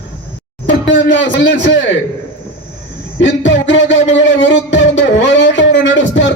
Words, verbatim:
ಸಲ್ಲಿಸಿ ಇಂಥ ಉಗ್ರಗಾಮಿಗಳ ವಿರುದ್ಧ ಒಂದು ಹೋರಾಟವನ್ನು ನಡೆಸ್ತಾ